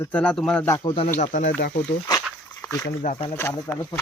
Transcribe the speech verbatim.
तर चला तुम्हाला दाखवताना जाताना दाखवतो. इकडे जाताना चालत चालत